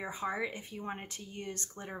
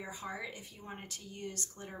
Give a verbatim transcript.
your heart if you wanted to use glitter